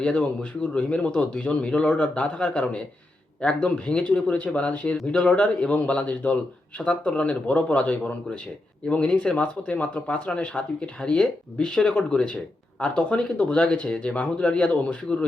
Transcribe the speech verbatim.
রিয়াদ এবং মুশফিকুর রহিমের মতো দুইজন মিডল অর্ডার না থাকার কারণে একদম ভেঙে চুরে পড়েছে বাংলাদেশের মিডল অর্ডার এবং বাংলাদেশ দল সাতাত্তর রানের বড় পরাজয় বরণ করেছে এবং ইনিংসের মাঝপথে মাত্র পাঁচ রানে সাত উইকেট হারিয়ে বিশ্ব রেকর্ড গড়েছে। আর তখনই কিন্তু বোঝা গেছে যে মাহমুদুল্লাহ রিয়াদ ও মুশফিকুর